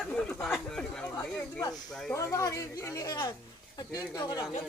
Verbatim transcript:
Hindi ko lang.